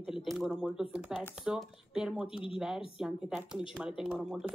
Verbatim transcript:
le tengono molto sul pezzo per motivi diversi, anche tecnici, ma le tengono molto sul